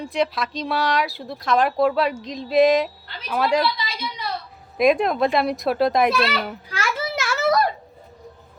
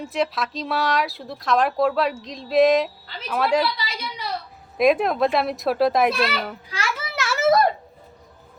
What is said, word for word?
যে ফাঁকি মার শুধু খাবার করবো আর গিলবে আমাদের, ঠিক আছে? বলছে আমি ছোট তাই জন্য।